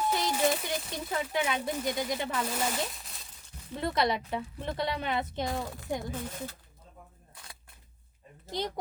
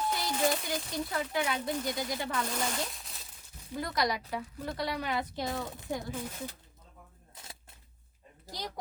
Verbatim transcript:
সেই ড্রেসের স্ক্রিনশটটা রাখবেন, যেটা যেটা ভালো লাগে। ব্লু কালারটা, ব্লু কালার আমার আজকেও সেল হয়েছে। কি